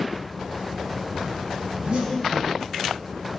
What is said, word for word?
(no speech)